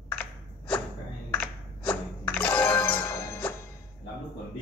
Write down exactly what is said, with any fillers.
lắm lúc còn đi